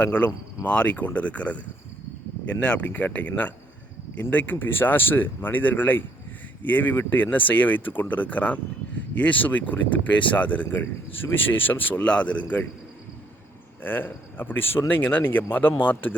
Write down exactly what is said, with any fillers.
காலங்களும் மாறிக்கொண்டிருக்கிறது. என்ன அப்படின்னு கேட்டிங்கன்னா, இன்றைக்கும் பிசாசு மனிதர்களை ஏவி விட்டு என்ன செய்ய வைத்து கொண்டிருக்கிறான்? இயேசுவை குறித்து பேசாதிருங்கள், சுவிசேஷம் சொல்லாதிருங்கள். அப்படி சொன்னீங்கன்னா நீங்கள் மதம் மாற்றுகிற